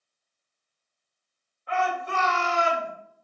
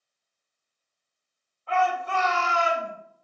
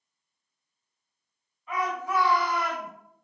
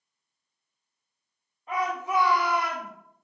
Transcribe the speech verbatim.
Anfang!